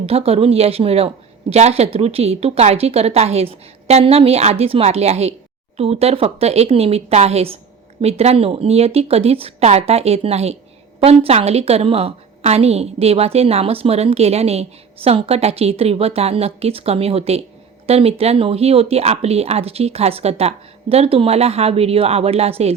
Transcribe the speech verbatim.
युद्ध करून यश मिळव. ज्या शत्रूची तू काळजी करत आहेस त्यांना मी आधीच मारले आहे. तू तर फक्त एक निमित्त आहेस. मित्रांनो, नियती कधीच टाळता येत नाही, पण चांगली कर्म आणि देवाचे नामस्मरण केल्याने संकटाची तीव्रता नक्कीच कमी होते. तर मित्रांनो, ही होती आपली आजची खास कथा. जर तुम्हाला हा व्हिडिओ आवडला असेल